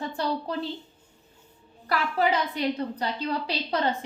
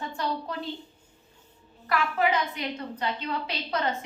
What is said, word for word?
तर चौकोनी कापड असेल तुमचा किंवा पेपर असेल